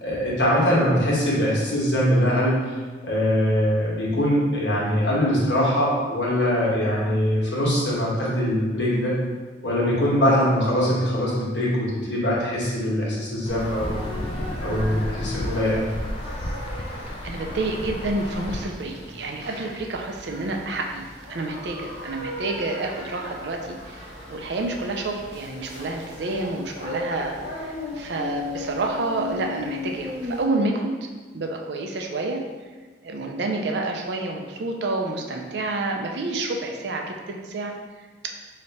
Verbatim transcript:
آآ أنت عادةً لمّا بتحس بإحساس الذنب ده، هل آآ بيكون يعني قبل الاستراحة والّا يعني في نُص ما بتاخدي الbreak ده، والّا بيكون بعد لمّا خلاص أنتِ خلصتِ الbreak وتبتدي بقى تحسي بالإحساس الذنب أو أو تحسي بمضايقة؟ أنا باتضايق جدًا في نُص الbreak، يعني قبل الbreak أحس إن أنا حقي، أنا محتاجة، أنا محتاجة آخد راحة دلوقتي، والحياة مش كلّها شغل، يعني مش كلّها التزام ومش كلّها. فبصراحة لأ، أنا محتاجة يوم، فأول ما آخد بابقى كويسة شوية، مندمجة بقى شوية ومبسوطة ومستمتعة، ما فيش ربع ساعة كده، تِلت ساعة